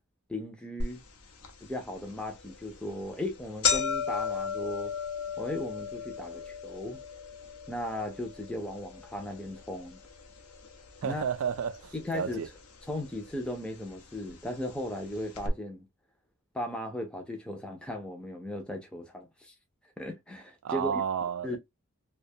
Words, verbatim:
邻居比较好的麻吉就说，哎，我们跟爸妈说，哎，我们出去打个球，那就直接往网咖那边冲。那一开始冲几次都没什么事，但是后来就会发现，爸妈会跑去球场看我们有没有在球场，结果是